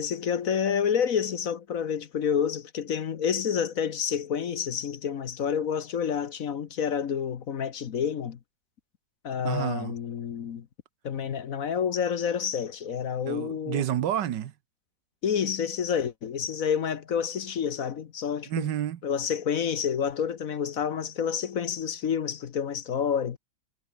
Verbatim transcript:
Esse aqui eu até olharia, assim, só para ver de curioso, porque tem um, esses até de sequência, assim, que tem uma história, eu gosto de olhar. Tinha um que era do, com Matt Damon, Aham. um, também, né? Não é o zero zero sete, era É o o... Jason Bourne? Isso, esses aí. Esses aí, uma época eu assistia, sabe? Só, tipo, Uhum. pela sequência, o ator eu também gostava, mas pela sequência dos filmes, por ter uma história.